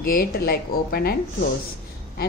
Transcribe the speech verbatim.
gate like open and close. And